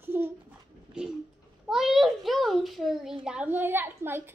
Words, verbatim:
What are you doing, Shirley? That's my